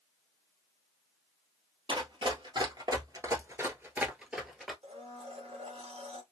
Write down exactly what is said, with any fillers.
(no speech)